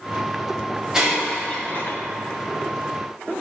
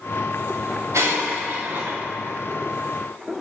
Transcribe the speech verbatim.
(no speech)